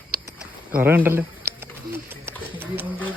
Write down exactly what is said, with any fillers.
കറ ഉണ്ടല്ലോ.